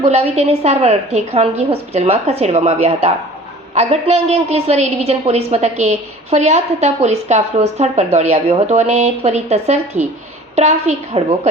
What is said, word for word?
બોલાવી તેને સારવાર અર્થે ખાનગી હોસ્પિટલમાં ખસેડવામાં આવ્યા હતા. આ ઘટના અંગે અંકલેશ્વર એ ડિવિઝન પોલીસ મથકે ફરિયાદ થતાં પોલીસ કાફલો સ્થળ પર દોડી આવ્યો હતો અને ત્વરિત અસરથી ટ્રાફિક હળવો કર્યો.